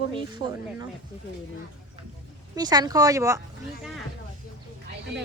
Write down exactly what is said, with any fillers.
มีฝนเนาะมีสันคออยู่บ่มีจ้า